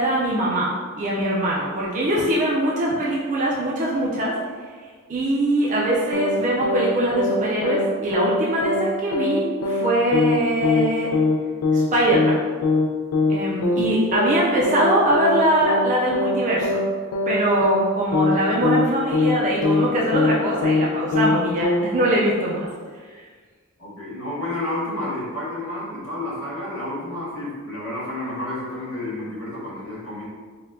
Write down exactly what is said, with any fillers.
a mi mamá y a mi hermano, porque ellos sí ven muchas películas, muchas, muchas, y a veces vemos películas de superhéroes, y la última de esas que vi fue Spider-Man. Eh, y había empezado a ver la, la del multiverso, pero como la vemos en familia, de ahí tuvimos que hacer otra cosa y la pausamos y ya no la he visto más. Ok, no, bueno, la última de Spider-Man, de toda la saga, la última sí, la verdad fue la mejor, eso fue en el multiverso cuando ya es cómic.